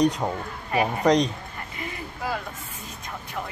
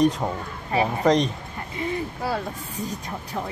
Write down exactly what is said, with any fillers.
飛槽王妃嗰個律師坐坐。